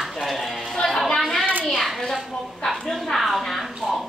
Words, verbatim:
โดยสัปดาห์หน้าเนี่ยเราจะพบกับเรื่องราวนะของ